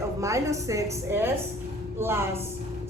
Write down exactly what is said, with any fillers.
of minus six is plus